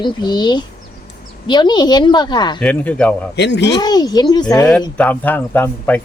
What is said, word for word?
เห็นผีเดี๋ยวนี้เห็นบ่ค่ะเห็นคือเก่าครับเห็นผีเห็นอยู่ไสเห็นตามทางตามไป